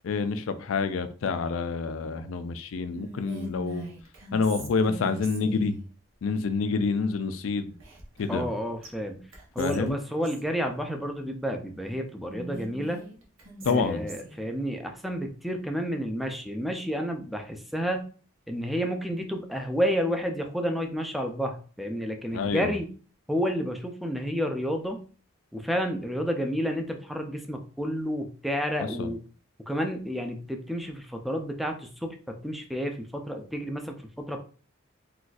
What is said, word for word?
آآ نشرب حاجة بتاع على إحنا وماشيين، ممكن لو أنا وأخويا مثلًا عايزين نجري، ننزل نجري، ننزل نصيد كده، اه اه فاهم. هو ال- فاهم؟ بس هو الجري على البحر برضو بيبقى بيبقى هي بتبقى رياضة جميلة. طبعًا. آه، فاهمني، احسن بكتير كمان من المشي. المشي انا بحسها ان هي ممكن دي تبقى هواية الواحد ياخدها ان هو يتمشى على البحر، فاهمني، لكن أيوه. الجري هو اللي بشوفه ان هي رياضة، وفعلا رياضة جميلة ان انت بتحرك جسمك كله وبتعرق و... حصل. وكمان يعني بت- بتمشي في الفترات بتاعة الصبح، فبتمشي في ايه في الفترة، بتجري مثلا في الفترة